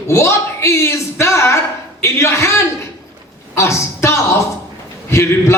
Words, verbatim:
What is that in your hand? A staff, he replied.